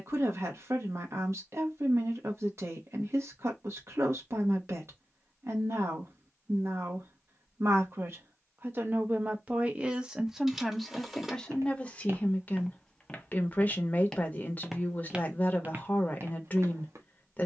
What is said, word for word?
I could have had Fred in my arms every minute of the day, and his cot was close by my bed. And now, now, Margaret, I don't know where my boy is, and sometimes I think I shall never see him again." The impression made by the interview was like that of a horror in a dream, that